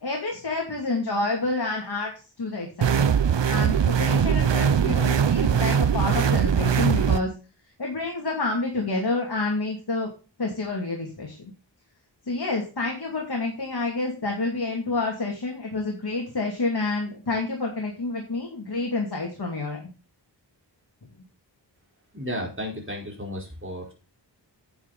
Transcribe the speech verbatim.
Every step is enjoyable and adds to the excitement. And vacation itself feels like a part of celebration because it brings the family together and makes the festival really special. So yes, thank you for connecting. I guess that will be end to our session. It was a great session and thank you for connecting with me. Great insights from your end. Yeah, thank you, thank you so much for